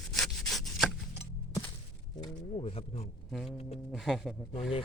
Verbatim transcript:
โอ้ยครับพี่น้องน้องใหญ่